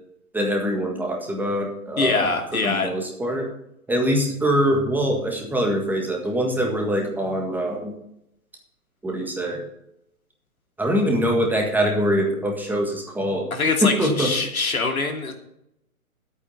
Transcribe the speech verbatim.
that everyone talks about. Uh, yeah, for yeah. the most part, at least, or well, I should probably rephrase that. The ones that were like on, um, what do you say? I don't even know what that category of, of shows is called. I think it's like sh- shonen.